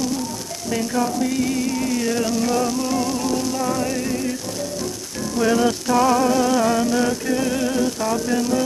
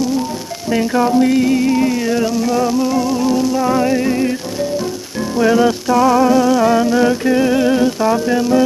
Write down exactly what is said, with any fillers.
Think of me in the moonlight, with a star and a kiss up in the